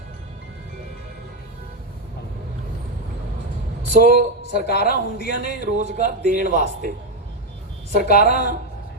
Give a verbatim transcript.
ਸੋ ਸਰਕਾਰਾਂ ਹੁੰਦੀਆਂ ਨੇ ਰੋਜ਼ਗਾਰ ਦੇਣ ਵਾਸਤੇ। ਸਰਕਾਰਾਂ